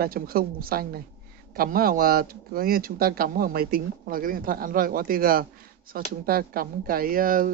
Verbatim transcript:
ba chấm không màu xanh này, cắm vào uh, có nghĩa là chúng ta cắm vào máy tính hoặc là cái điện thoại Android o tê giê. Sau chúng ta cắm cái uh,